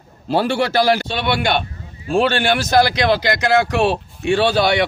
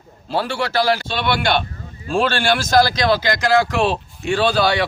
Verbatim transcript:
మందు కొట్టాలంటే సులభంగా మూడు నిమిషాలకే ఒక ఎకరాకు ఈరోజు ఆ యొక్క